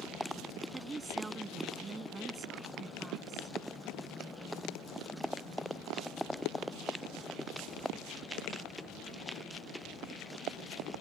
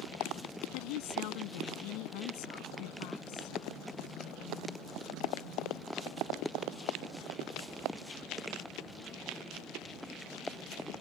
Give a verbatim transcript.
but he seldom did any unsought advice.